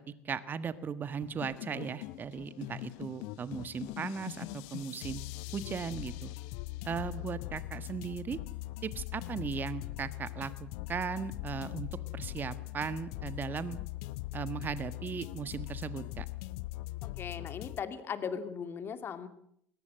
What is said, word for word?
ketika ada perubahan cuaca ya, dari entah itu ke musim panas atau ke musim hujan gitu. Eee, buat Kakak sendiri, tips apa nih yang Kakak lakukan, eee, untuk persiapan, eee, dalam, eee, menghadapi musim tersebut, Kak? Oke, nah ini tadi ada berhubungannya sama